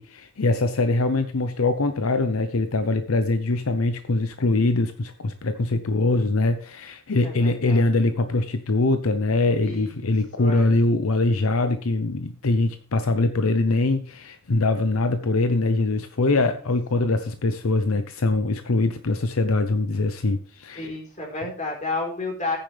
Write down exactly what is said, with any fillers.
E essa série realmente mostrou ao contrário, né? Que ele estava ali presente justamente com os excluídos, com os, com os preconceituosos, né? Ele, ele, ele anda ali com a prostituta, né? Ele, ele cura ali o, o aleijado, que tem gente que passava ali por ele nem não dava nada por ele, né? Jesus foi a- ao encontro dessas pessoas, né? Que são excluídas pela sociedade, vamos dizer assim. Isso é verdade. A humildade